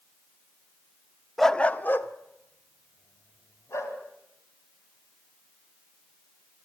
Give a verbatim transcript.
(no speech)